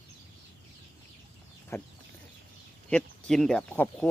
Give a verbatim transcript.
เฮ็ดกินแบบครอบครัว